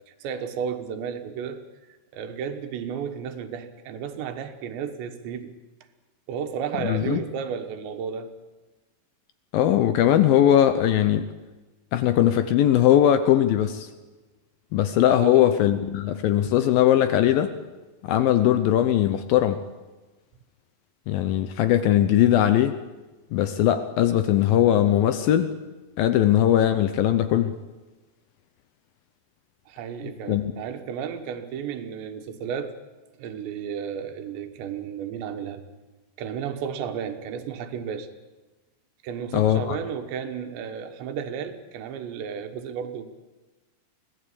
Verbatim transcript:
شخصية تصاوي في الزمالك وكده. آه، بجد بيموت الناس من الضحك، انا بسمع ضحك ناس هستيري. وهو بصراحة يعني ليه بالظبط. مستقبل في الموضوع ده. اه وكمان هو يعني احنا كنا فاكرين ان هو كوميدي بس، بس لا هو في ال- في المسلسل اللي انا بقول لك عليه ده عمل دور درامي محترم. يعني حاجة كانت جديدة عليه، بس لا اثبت ان هو ممثل قادر ان هو يعمل الكلام ده كله. حقيقي فعلا. انت عارف كمان كان في من المسلسلات اللي آه، اللي كان مين عاملها؟ كان عاملها مصطفى شعبان، كان اسمه حكيم باشا. كان مصطفى اه شعبان، وكان آه، حمادة هلال كان عامل آه، جزء برضو